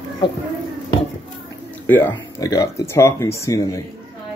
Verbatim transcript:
Yeah, I got the topping cinnamon.